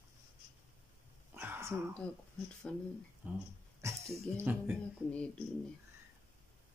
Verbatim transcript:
Sasa nataka kufuatana. Mm. Tigana kwenye dunia.